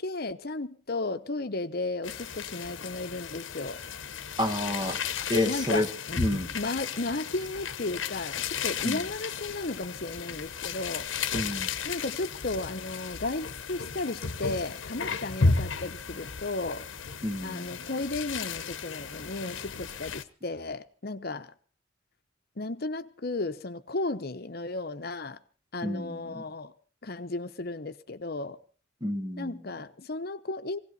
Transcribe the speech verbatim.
て、ちゃんとトイレでおしっこしない子がいるんですよ。ああ、え、それ、うなんか、ん、マー、マーキングっていうか、ちょっと嫌がらせなのかもしれないんですけど、うん、なんかちょっとあの外出したりして構ってあげなかったりすると、うあん、のトイレ以外のところにおしっこしたりして、なんかなんとなくその抗議のようなあうん、の感じもするんですけど、うなんん、かその子以